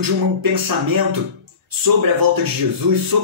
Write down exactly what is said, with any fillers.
de um pensamento sobre a volta de Jesus, sobre